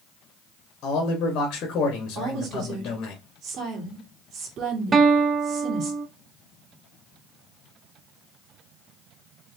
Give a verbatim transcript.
All LibriVox recordings are All in the public deserted, domain. Silent, splendid, sinister.